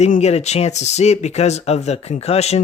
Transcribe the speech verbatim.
didn't get a chance to see it because of the concussion.